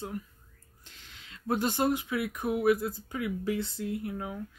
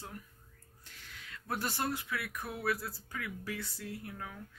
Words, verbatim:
So, but the song is pretty cool. It's, it's pretty bassy, you know.